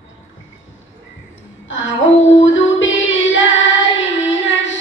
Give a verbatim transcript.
أعوذ بالله